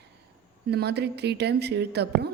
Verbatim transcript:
இந்த மாதிரி three times இழுத்த அப்புறம்